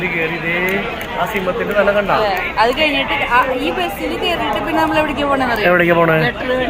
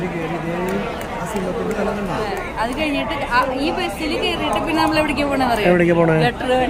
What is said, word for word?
അത് കഴിഞ്ഞിട്ട് ഈ ബസ്സിൽ കയറിയിട്ട് പിന്നെ നമ്മൾ എവിടേക്കാ പോണേ? എവിടേക്കാ പോണേ?